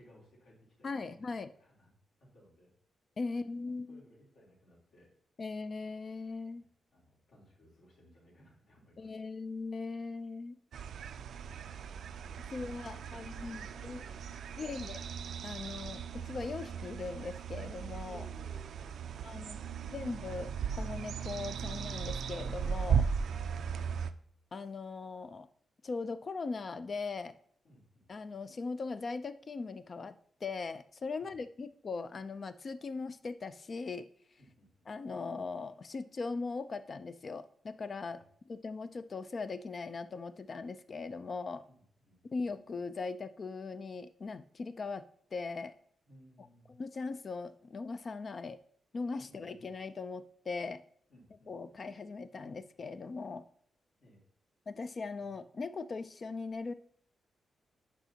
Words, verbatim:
怪我して帰ってきたはい、はい。あったので、えそういうのー、が一切なくなって、えー、あの楽しく過ごしてるんじゃないかなって思いえます。ー、私は、あの、家に、あの、うちはよんひきいるんですけれども、あの、全部保護猫ちゃんなんですけれども、あの、ちょうどコロナで、うんうん。あの、仕事が在宅勤務に変わって、それまはい。で結構、あの、まあ、通勤もしてたし、うんうん。あの、出張も多かったんですよ。だかはい。ら、とてもちょっとお世話できないなと思ってたんですけれどうんも、運よく在宅にな切り替わって、うん。うこのチャンスを逃さない、逃ーん。うん。してはいけないと思って、うんうん。猫を飼い始めたんですけれども、ええ。私、あの、猫と一緒に寝る